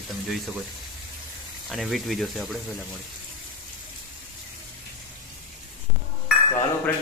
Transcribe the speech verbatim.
તમે જોઈ શકો છો. અને વીટવી જોશે આપણે પહેલાં મળે. તો હાલો ફ્રેન્ડ,